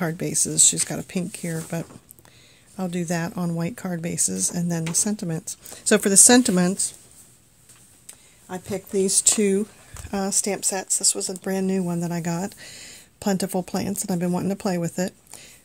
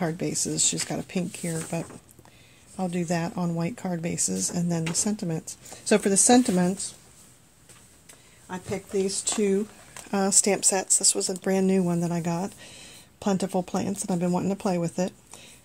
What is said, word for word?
card bases. She's got a pink here, but I'll do that on white card bases, and then the sentiments. So for the sentiments, I picked these two uh, stamp sets. This was a brand new one that I got. Plentiful Plants, and I've been wanting to play with it.